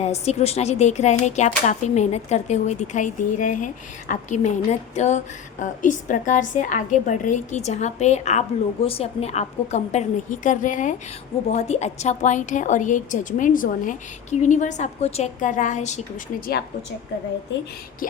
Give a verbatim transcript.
श्री कृष्णा जी देख रहे हैं कि आप काफ़ी मेहनत करते हुए दिखाई दे रहे हैं। आपकी मेहनत इस प्रकार से आगे बढ़ रही है कि जहाँ पे आप लोगों से अपने आप को कंपेयर नहीं कर रहे हैं, वो बहुत ही अच्छा पॉइंट है। और ये एक जजमेंट जोन है कि यूनिवर्स आपको चेक कर रहा है। श्री कृष्ण जी आपको चेक कर रहे थे कि